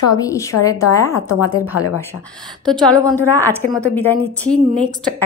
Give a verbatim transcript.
সবই ঈশ্বরের দয়া আর তোমাদের ভালোবাসা। তো চলো বন্ধুরা, আজকের মতো বিদায় নিচ্ছি। নেক্সট